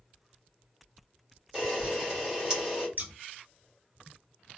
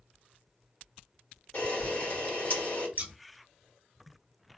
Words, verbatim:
(no speech)